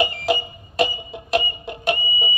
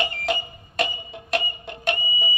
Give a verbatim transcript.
(no speech)